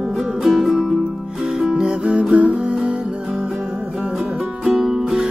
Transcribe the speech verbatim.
Never mind.